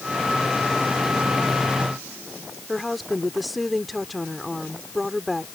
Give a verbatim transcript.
Her husband, with a soothing touch on her arm, brought her back